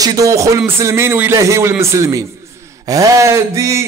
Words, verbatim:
شي دوخوا المسلمين وإلهي والمسلمين. هذه